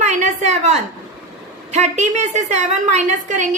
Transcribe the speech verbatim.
minus seven, thirty में से seven minus करेंगे